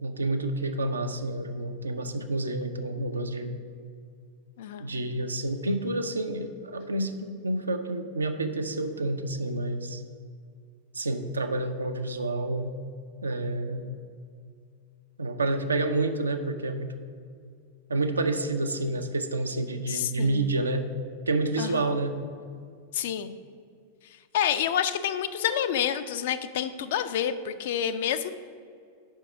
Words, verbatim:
não tem muito do que reclamar, assim, pra mim. Tem bastante museu, então eu gosto de, Aham. de ir, assim. Pintura, assim, a princípio não foi o que me apeteceu tanto, assim, mas, sim, trabalhar com audiovisual é, é uma parada que pega muito, né? Porque é muito, é muito parecido, assim, nessa questão, assim, de, de, de Sim. mídia, né? Porque é muito visual, Aham. né? Sim. É, eu acho que tem muitos elementos, né, que tem tudo a ver, porque mesmo